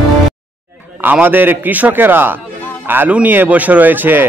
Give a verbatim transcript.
আমাদের কৃষকেরা আলু নিয়ে বসে রয়েছে।